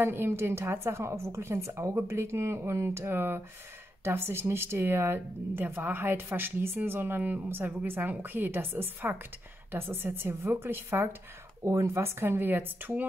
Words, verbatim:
dann eben den Tatsachen auch wirklich ins Auge blicken und äh, darf sich nicht der, der Wahrheit verschließen, sondern muss halt wirklich sagen, okay, das ist Fakt. Das ist jetzt hier wirklich Fakt. Und was können wir jetzt tun?